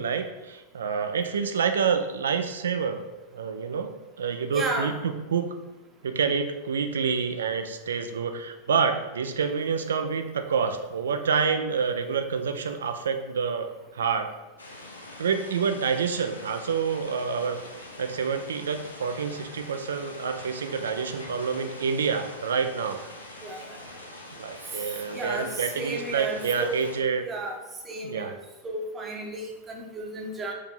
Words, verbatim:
Like uh, it feels like a lifesaver. Uh, you know, uh, you don't Yeah. need to cook. You can eat quickly and it stays good. But this convenience comes with a cost. Over time, uh, regular consumption affect the heart. Even even digestion. Also, uh, our like seventy, like fourteen, sixty percent are facing the digestion problem in India right now. Like uh, they Yeah, are getting same like here. they are So, aged. yeah, same here. Yeah. So, finally, conclusion, John.